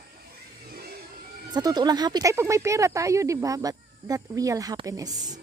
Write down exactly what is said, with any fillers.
Sa totoo lang, happy tayo pag may pera tayo, di ba? But that real happiness